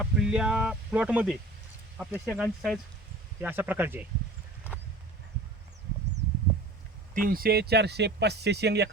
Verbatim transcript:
आपल्या प्लॉटमध्ये आपल्या शेंगांची साईज ही अशा प्रकारची आहे. तीनशे चारशे पाचशे शेंग